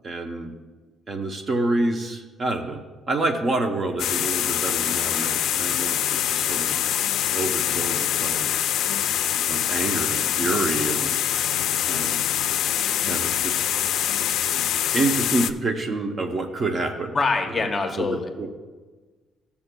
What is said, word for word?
And and the stories I don't know. I liked Waterworld, I think, a little bit better than Mad Max. Mad Max was just sort of overkill of, uh, of anger and fury and and kind of just interesting depiction of what could happen. Right, yeah, no, So absolutely.